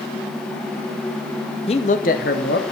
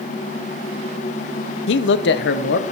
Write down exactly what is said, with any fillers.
He looked at her more